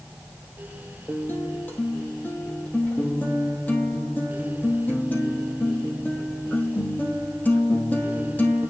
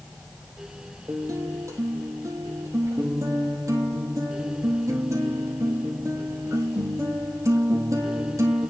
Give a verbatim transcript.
(no speech)